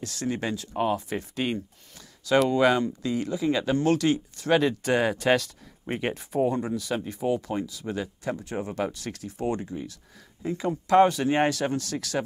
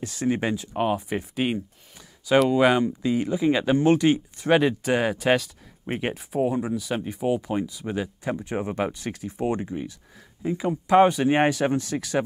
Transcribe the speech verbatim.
is Cinebench R fifteen. So um, the looking at the multi-threaded uh, test, we get four hundred seventy-four points with a temperature of about sixty-four degrees. In comparison, the i seven sixty-seven